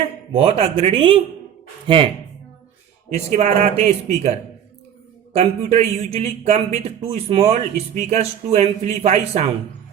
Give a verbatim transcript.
बहुत अग्रणी हैं। इसके बाद आते हैं speaker. Computer usually come with to small speakers to amplify sound.